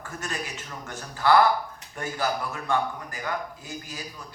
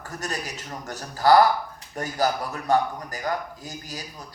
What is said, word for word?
그들에게 주는 것은 다 너희가 먹을 만큼은 내가 예비해 놓